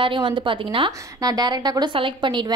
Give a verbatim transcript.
எல்லாரையும் வந்து பார்த்தீங்கன்னா நான் டைரெக்டாக கூட செலக்ட் பண்ணிடுவேன்.